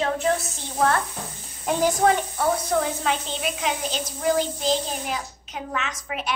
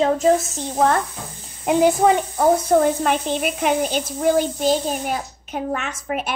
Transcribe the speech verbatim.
JoJo Siwa. And this one also is my favorite because it's really big and it can last forever.